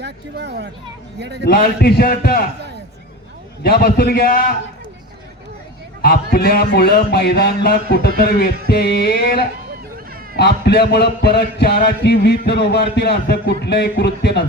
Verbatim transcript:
लाल T shirt ज्या बसून घ्या. आपल्यामुळं मैदानला कुठंतरी व्यत्यय येईल, आपल्यामुळं परत चाराची वीज उभारतील असं कुठलंही कृत्य नसतं.